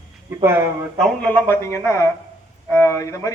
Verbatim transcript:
இப்போ டவுன்லலாம் பார்த்தீங்கன்னா இந்த மாதிரி